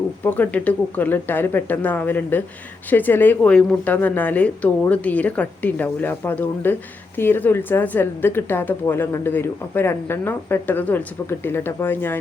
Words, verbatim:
ഉപ്പൊക്കെ ഇട്ടിട്ട് കുക്കറിലിട്ടാൽ പെട്ടെന്ന് ആവലുണ്ട്. പക്ഷേ ചില കോഴിമുട്ട എന്ന് പറഞ്ഞാൽ തോട് തീരെ കട്ടി ഉണ്ടാവില്ല. അപ്പോൾ അതുകൊണ്ട് തീരെ തൊലിച്ചാൽ ചിലത് കിട്ടാത്ത പോലെ കണ്ട് വരും. അപ്പോൾ രണ്ടെണ്ണം പെട്ടെന്ന് തൊലിച്ചപ്പോൾ കിട്ടില്ല കേട്ടോ. അപ്പോൾ ഞാൻ